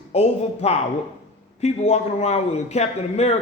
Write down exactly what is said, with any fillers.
overpowered, people walking around with a Captain America